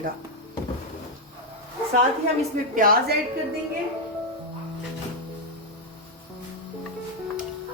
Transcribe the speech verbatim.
साथ ही हम इसमें प्याज ऐड कर देंगे।